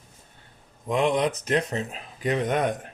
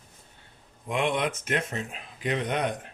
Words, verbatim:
Well, that's different. I'll give it that.